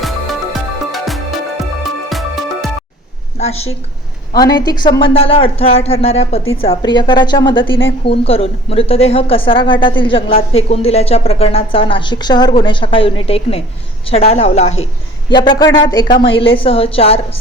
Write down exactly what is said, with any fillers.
नाशिक. अनैतिक संबंधाला अडथळा ठरणाऱ्या पतीचा प्रियकराच्या मदतीने खून करून मृतदेह कसारा घाटातील जंगलात फेकून दिल्याच्या प्रकरणाचा नाशिक शहर गुन्हे शाखा युनिट एक ने छडा लावला आहे. या प्रकरणात एका महिलेसह चार